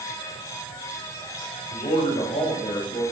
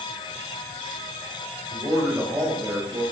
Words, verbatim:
Boarded a halt there for